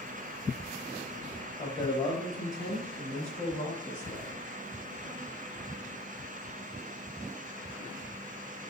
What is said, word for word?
Of their love and content, the minstrel wrought this love.